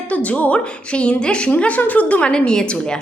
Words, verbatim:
এত জোর সেই ইন্দ্রের সিংহাসন শুদ্ধ মানে নিয়ে চলে আসে।